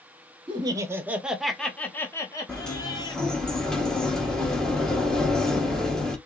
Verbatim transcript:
(no speech)